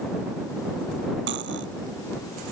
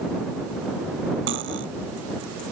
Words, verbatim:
(no speech)